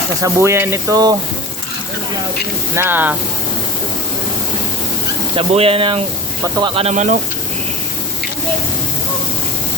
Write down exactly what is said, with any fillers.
sasabuyan nito na sabuyan ng patuka ka na manok.